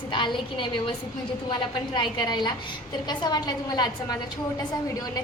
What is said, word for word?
आले की नाही व्यवस्थित, म्हणजे तुम्हाला पण ट्राय करायला. तर कसा वाटला तुम्हाला आजचा माझा छोटासा व्हिडिओ